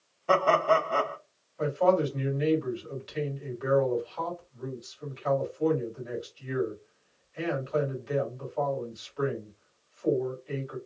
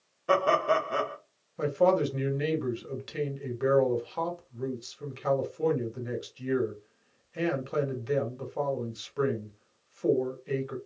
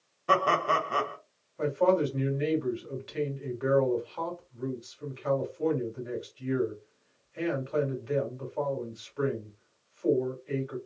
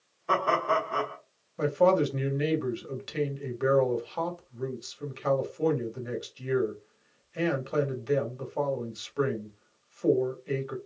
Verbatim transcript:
My father's near neighbors obtained a barrel of hop roots from California the next year, and planted them the following spring, four acres.